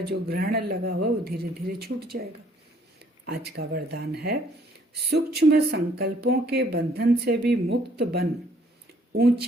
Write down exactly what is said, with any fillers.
जो ग्रहण लगा हुआ वो धीरे धीरे छूट जाएगा। आज का वरदान है, सूक्ष्म संकल्पों के बंधन से भी मुक्त बन, ऊंची